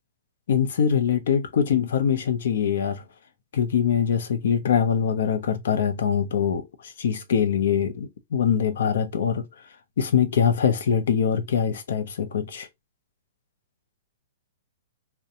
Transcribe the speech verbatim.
इनसे रिलेटेड कुछ इन्फॉर्मेशन चाहिए यार, क्योंकि मैं जैसे कि ट्रैवल वगैरह करता रहता हूँ, तो उस चीज़ के लिए वंदे भारत और इसमें क्या फैसिलिटी और क्या इस टाइप से कुछ।